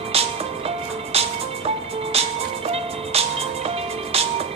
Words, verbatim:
(no speech)